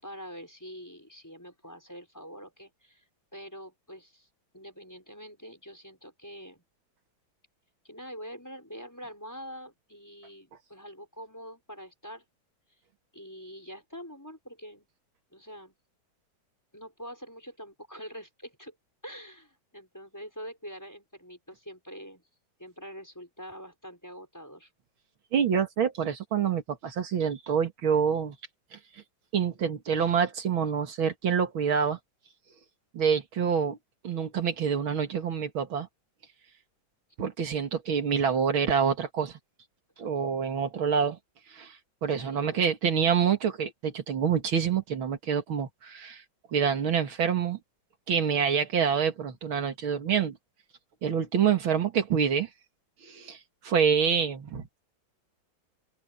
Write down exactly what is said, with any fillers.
para ver si, si ella me puede hacer el favor o qué. Pero pues independientemente yo siento que, que nada, voy a armar, voy a armar la almohada y pues algo cómodo para estar y ya está, mi amor, porque, o sea, no puedo hacer mucho tampoco al respecto. Entonces eso de cuidar a enfermitos siempre, siempre resulta bastante agotador. Sí, yo sé, por eso cuando mi papá se accidentó yo intenté lo máximo no ser quien lo cuidaba. De hecho, nunca me quedé una noche con mi papá porque siento que mi labor era otra cosa o en otro lado. Por eso no me quedé, tenía mucho que, de hecho tengo muchísimo que no me quedo como cuidando a un enfermo que me haya quedado de pronto una noche durmiendo. El último enfermo que cuidé fue